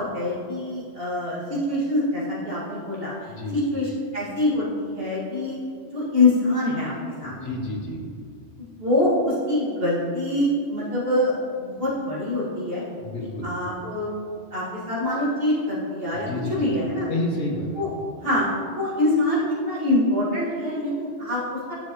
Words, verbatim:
होता है कि अ, सिचुएशंस जैसा कि आपने बोला, जी। सिचुएशन ऐसी होती है कि जो इंसान है आपके सामने, जी, जी, जी। वो उसकी गलती मतलब बहुत बड़ी होती है कि बिल्कुल। आप आपके साथ मान लो चीट कर दिया या जी, कुछ जी, जी, भी है, जी। है ना? सही, सही बात है। तो हाँ, वो इंसान इतना इम्पोर्टेंट है लेकिन आप उसका